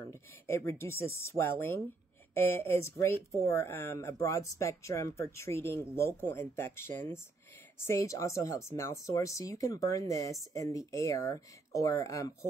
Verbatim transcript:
It reduces swelling. It is great for um, a broad spectrum for treating local infections. Sage also helps mouth sores, so you can burn this in the air or um, hold